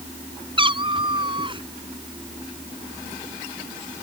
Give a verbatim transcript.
(no speech)